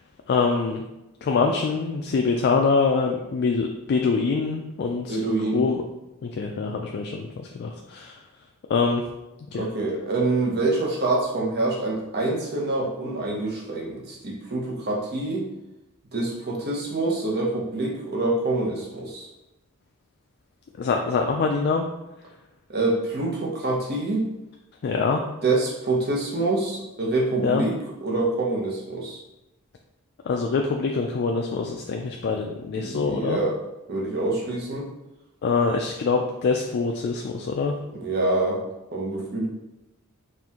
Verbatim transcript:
Ähm, Comanchen, Tibetaner, Med- Beduinen und Beduinen. Rom. Okay, ja, habe ich mir schon was gedacht. Ähm, okay. Okay. In welcher Staatsform herrscht ein Einzelner uneingeschränkt? Die Plutokratie, Despotismus, Republik oder Kommunismus? Sag, sag nochmal die Namen. Äh, Plutokratie, Ja, Despotismus, ja. Republik oder Kommunismus? Also Republik und Kommunismus ist, denke ich, beide nicht so, oder? Ja, würde ich ausschließen. Äh, ich glaube Despotismus, oder? Ja, vom Gefühl.